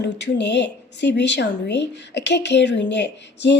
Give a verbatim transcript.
လူထုနဲ့စီဘေးရှောင်တွေအခက်ခဲတွေနဲ့ရင်